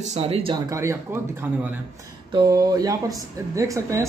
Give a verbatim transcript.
सारी जानकारी आपको दिखाने वाले हैं। तो यहाँ पर देख सकते हैं